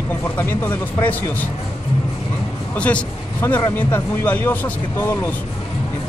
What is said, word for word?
comportamiento de los precios. Entonces, son herramientas muy valiosas que todos los